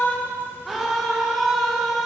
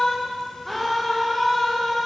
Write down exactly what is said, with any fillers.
(no speech)